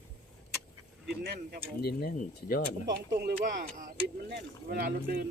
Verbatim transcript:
ดินแน่นครับผมดินแน่นสุดยอดผมบอกตรงเลยว่าดินมันแน่นเวลาเราเดิน